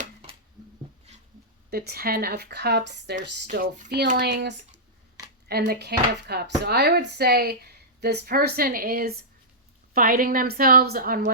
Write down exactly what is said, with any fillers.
the Ten of Cups, there's still feelings, and the King of Cups. So I would say this person is fighting themselves on what